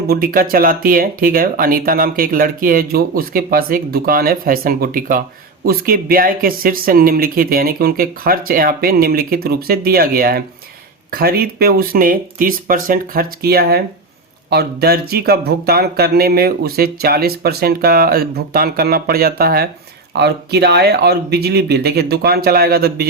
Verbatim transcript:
बुटीका चलाती है, ठीक है। अनीता नाम की एक लड़की है जो उसके पास एक दुकान है फैशन बुटीका। उसके ब्याह के शीर्ष निम्नलिखित है, यानी कि उनके खर्च यहाँ पे निम्नलिखित रूप से दिया गया है। खरीद पे उसने तीस परसेंट खर्च किया है और दर्जी का भुगतान करने में उसे चालीस परसेंट का भुगतान करना पड़ जाता है। और किराए और बिजली बिल, देखिए दुकान चलाएगा तो बिजली